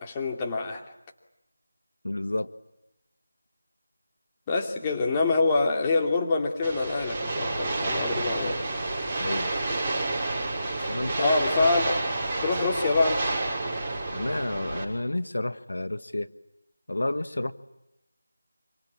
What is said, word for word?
عشان انت مع اهلك. بالظبط. بس كده، انما هو هي الغربة انك تبعد عن اهلك مش اكتر، مش عن ارض الواقع. اه بفعل تروح روسيا بقى انت. ما انا نفسي اروح روسيا، والله نفسي اروح.